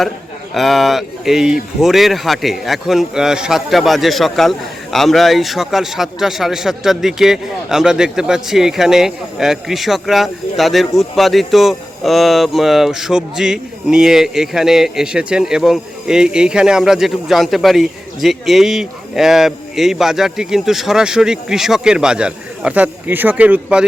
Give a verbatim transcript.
এই ভোরের হাটে এখন সাতটা বাজে সকাল। আমরা এই সকাল সাতটা সাড়ে সাতটার দিকে আমরা দেখতে পাচ্ছি এখানে কৃষকরা তাদের উৎপাদিত সবজি নিয়ে এখানে এসেছেন এবং এই এইখানে আমরা যেটুকু জানতে পারি যে এই এই বাজারটি কিন্তু সরাসরি কৃষকের বাজার, অর্থাৎ কৃষকের উৎপাদিত